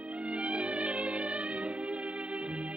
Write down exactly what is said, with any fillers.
(no speech)